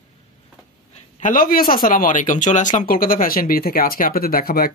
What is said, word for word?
Hello viewers, আসসালামু আলাইকুম। চলে আসলাম কলকাতা ফ্যাশন বিডি থেকে। আজকে আপনাদের দেখাবো